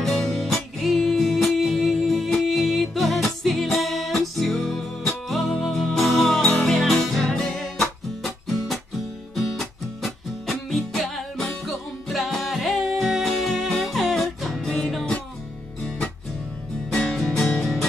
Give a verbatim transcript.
(no speech)